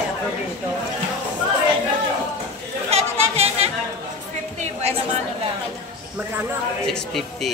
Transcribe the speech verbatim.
fifty, buwan naman lang. Magkano? six fifty.